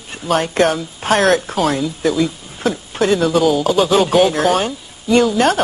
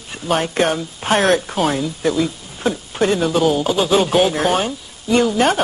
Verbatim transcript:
like um, pirate coins that we put put in a little. Oh, those little container. Gold coins? You no.